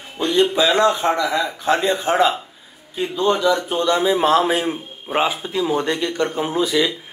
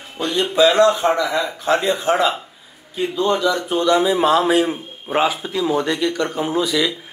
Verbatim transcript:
और ये पहला अखाड़ा है, खाली अखाड़ा कि दो हज़ार चौदह में महामहिम राष्ट्रपति महोदय के कर कमलों से